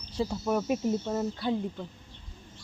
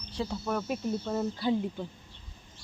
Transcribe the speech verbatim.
सीताफळं पिकली पण आणि खाल्ली पण.